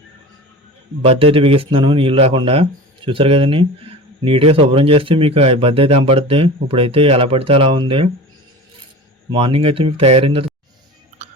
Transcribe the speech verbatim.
బద్ద అయితే బిగిస్తున్నాను నీళ్ళు రాకుండా. చూసారు కదండి, నీట్గా శుభ్రం చేస్తే మీకు బద్ద అయితే అంపడుద్ది. ఇప్పుడైతే ఎలా పడితే అలా ఉంది. మార్నింగ్ అయితే మీకు తయారైన